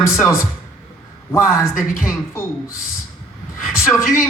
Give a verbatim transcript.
themselves wise, they became fools. So if you